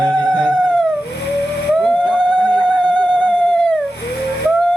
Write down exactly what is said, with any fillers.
(no speech)